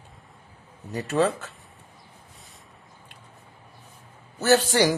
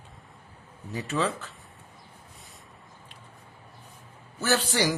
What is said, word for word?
network. We have seen